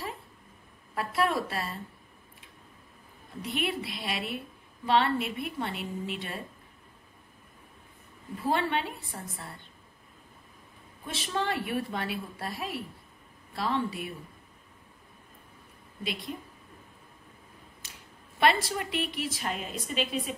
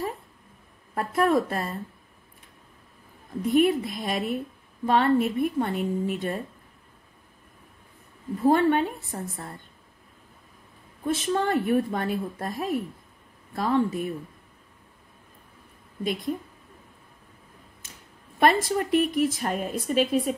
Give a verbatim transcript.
पत्थर होता है। धीर धैर्यवान, निर्भीक माने निडर, भुवन माने संसार, कुष्मा युद्ध माने होता है कामदेव। देखिए पंचवटी की छाया, इसके देखने से